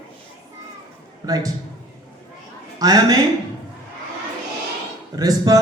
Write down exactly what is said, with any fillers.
Right. I am a responsible